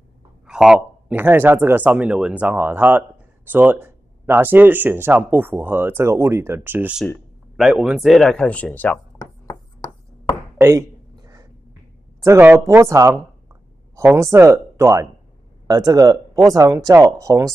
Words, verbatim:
好，你看一下这个上面的文章哈，他说哪些选项不符合这个物理的知识？来，我们直接来看选项 A， 这个波长红色短，呃，这个波长较红色